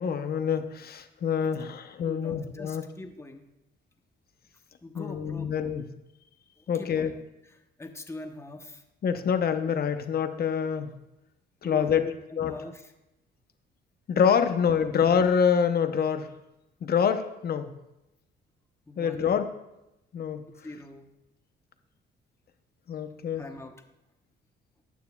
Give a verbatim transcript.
No, I mean, uh, uh, uh, Just not, keep going. Go, mm, bro. then, Keep going. okay. It's two and a half. It's not almirah. It's not uh, closet. One It's and a not half. drawer. No, drawer. Uh, no, drawer. Drawer. No. Is it One. drawer? No. Zero. Okay. Time out.